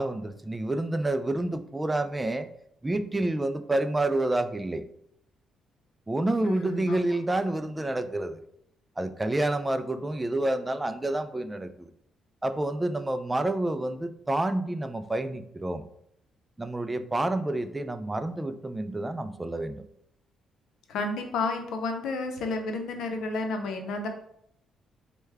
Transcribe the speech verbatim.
வந்துருச்சு. இன்னைக்கு விருந்தினர் விருந்து பூராமே வீட்டில் வந்து பரிமாறுவதாக இல்லை. உணவு விடுதிகளில் தான் விருந்து நடக்கிறது. அது கல்யாணமா இருக்கட்டும், எதுவா இருந்தாலும் அங்க தான் போய் நடக்குது. அப்போ வந்து நம்ம மரபை வந்து தாண்டி நம்ம பயணிக்கிறோம். நம்மளுடைய பாரம்பரியத்தை நாம் மறந்து விட்டோம் என்று தான் நாம் சொல்ல வேண்டும். கண்டிப்பா. இப்போ வந்து சில விருந்தினர்கள நம்ம என்னதான்